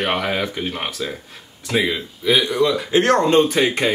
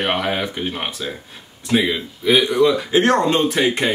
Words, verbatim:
y'all have, because you know what I'm saying. This nigga, it, well, if y'all don't know Tay K,